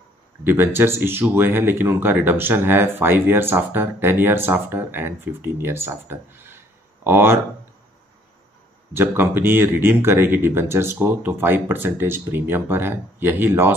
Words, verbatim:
Debentures issue हुए हैं, लेकिन उनका रिडम्पशन है five years after, ten years after and fifteen years after. और जब कंपनी रिडीम करेगी डिबेंचर्स को तो फाइव परसेंटेज प्रीमियम पर है। यही लॉ